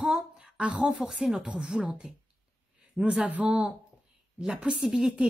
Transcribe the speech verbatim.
apprend à renforcer notre volonté. Nous avons la possibilité